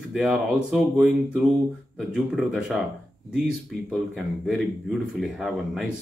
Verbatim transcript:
if they are also going through the Jupiter Dasha, these people can very beautifully have a nice